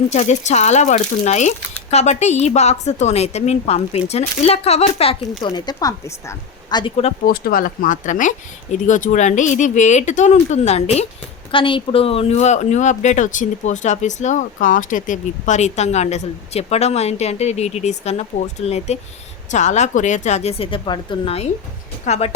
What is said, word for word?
Charges చాలా పడుతున్నాయి కాబట్టి ఈ బాక్స్తోనైతే నేను పంపించను, ఇలా కవర్ ప్యాకింగ్తోనైతే పంపిస్తాను. అది కూడా పోస్ట్ వాళ్ళకి మాత్రమే. ఇదిగో చూడండి, ఇది వెయిట్తో ఉంటుందండి. కానీ ఇప్పుడు న్యూ న్యూ అప్డేట్ వచ్చింది పోస్ట్ ఆఫీస్లో, కాస్ట్ అయితే విపరీతంగా అండి. అసలు చెప్పడం ఏంటి అంటే డిటిడిస్ కన్నా పోస్టులను అయితే చాలా కొరియర్ ఛార్జెస్ అయితే పడుతున్నాయి. కాబట్టి